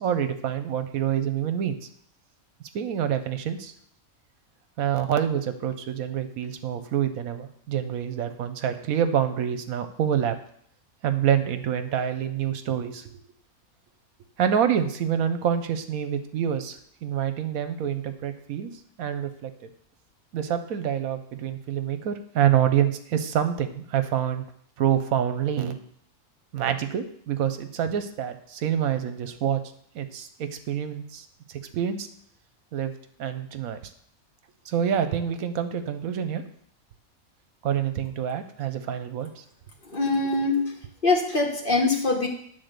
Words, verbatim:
or redefine what heroism even means. Speaking of definitions, uh, Hollywood's approach to genre feels more fluid than ever. Genres that once had clear boundaries now overlap and blend into entirely new stories. An audience even unconsciously with viewers, inviting them to interpret feels and reflect it. The subtle dialogue between filmmaker and audience is something I found profoundly magical because it suggests that cinema isn't just watched, it's experience it's experienced, lived and internalized. So yeah, I think we can come to a conclusion here. Got anything to add as a final words? Mm, yes, that ends for the